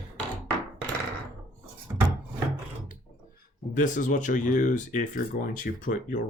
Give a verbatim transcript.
This is what you'll use if you're going to put your